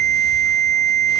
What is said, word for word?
(no speech)